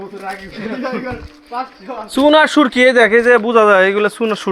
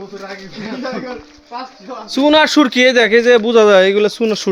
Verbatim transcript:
চুন আর সুরকি দেখে যে বোঝা যায় এগুলো চুন আর